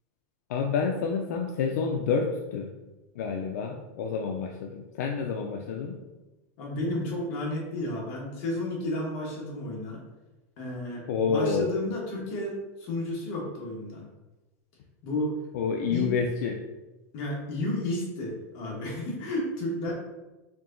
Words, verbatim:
Ama ben sanırsam sezon dörttü galiba. O zaman başladım. Sen ne zaman başladın? Abi benim çok lanetli ya. Ben sezon ikiden başladım oyuna. Ee, Oo, Başladığımda Türkiye sunucusu yoktu oyunda. Bu o iyi I- U S'ci. ya, E U East'ti abi. Türkler